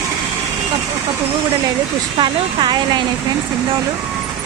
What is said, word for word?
ఒక పువ్వు కూడా లేదు. పుష్పాలు కాయలు అయినాయి ఫ్రెండ్స్. సింధోలు